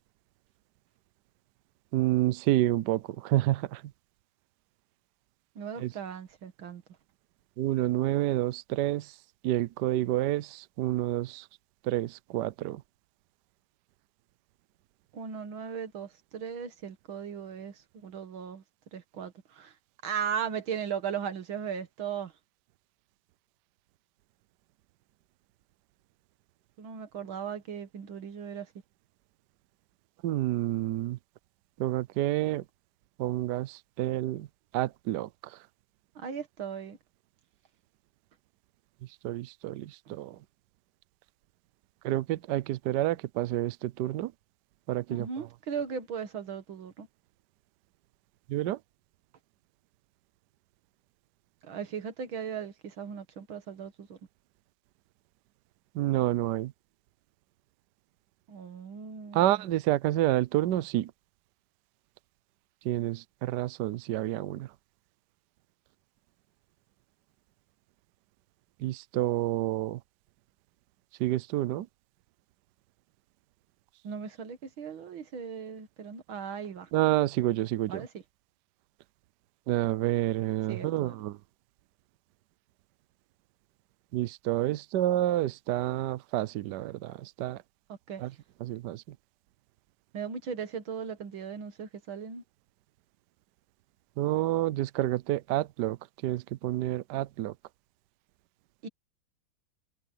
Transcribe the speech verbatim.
Mm, sí, un poco. No me Es da ansia, canto. uno nueve dos tres y el código es uno dos tres cuatro. Uno nueve dos tres y el código es uno dos tres cuatro. Ah, me tienen loca los anuncios de esto. No me acordaba que Pinturillo era así. Mm, toca que pongas el adblock. Ahí estoy. Listo, listo, listo. Creo que hay que esperar a que pase este turno para que ya Ujú, podamos. creo que puedes saltar tu turno. ¿Yo? Ay, fíjate que hay al- quizás una opción para saltar tu turno. No, no hay. Ah, Mm, ¿desea cancelar el turno? Sí, tienes razón, sí había una. Listo. Sigues tú, ¿no? no me sale que siga yo, dice esperando. Ah, ahí va. Ah, sigo yo, sigo Ahora yo. sí, A ver, sigues tú. ajá. Listo, esto está fácil, la verdad. Está Ok. fácil, fácil, fácil. Me da mucha gracia toda la cantidad de anuncios que salen. No, descárgate Adblock. Tienes que poner Adblock.